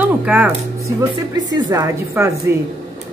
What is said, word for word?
Então, no caso, se você precisar de fazer